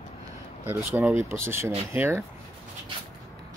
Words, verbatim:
that is going to be positioned in here.